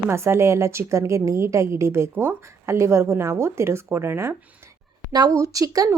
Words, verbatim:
ಮಸಾಲೆ ಎಲ್ಲ ಚಿಕನ್ಗೆ ನೀಟಾಗಿ ಹಿಡಿಬೇಕು. ಅಲ್ಲಿವರೆಗೂ ನಾವು ತಿರುಗಿಸ್ಕೊಡೋಣ. ನಾವು ಚಿಕನ್